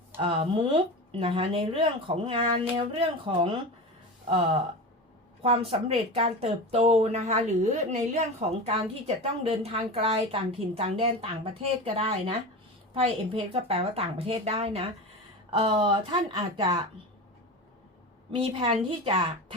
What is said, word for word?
เอ่อ move นะคะในเรื่องของงานในเรื่องของเอ่อความสำเร็จการเติบโตนะคะหรือในเรื่องของการที่จะต้องเดินทางไกลต่างถิ่นต่างแดนต่างประเทศก็ได้นะไพ่เอ็มเพสก็แปลว่าต่างประเทศได้นะเอ่อท่านอาจจะมีแผนที่จะ